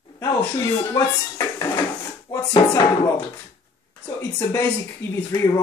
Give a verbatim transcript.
Now I'll show you what's what's inside the robot. So it's a basic E V three robot.